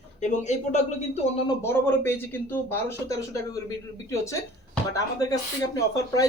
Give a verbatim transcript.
এবং এই প্রোডাক্টগুলো কিন্তু অন্যান্য বড় বড় পেজে কিন্তু বারোশো তেরোশো টাকা করে বিক্রি হচ্ছে, বাট আমাদের কাছ থেকে আপনি অফার প্রাইস